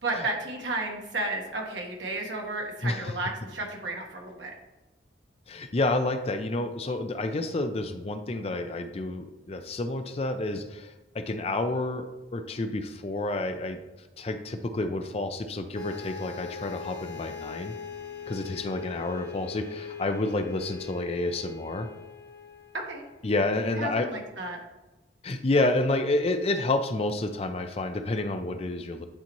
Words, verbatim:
But that tea time says, "Okay, your day is over, it's time to relax and shut your brain off for a little bit." Yeah, I like that. You know, so th- I guess the, there's one thing that I, I do that's similar to that is like an hour or two before I, I ty- typically would fall asleep. So give or take, like I try to hop in by nine because it takes me like an hour to fall asleep. I would like listen to like A S M R. Okay. Yeah, and and I Definitely like that. yeah, and like it, it it helps most of the time I find, depending on what it is you're